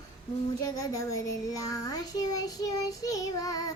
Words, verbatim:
ಮೂಜಗದವರೆಲ್ಲ Shiva Shiva Shiva